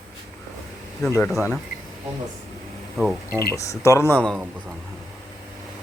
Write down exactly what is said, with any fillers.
ഇതെന്താ കേട്ടോ സാധനം? ഓ കോമ്പസ് തുറന്നതാണോ കോമ്പസാണ്?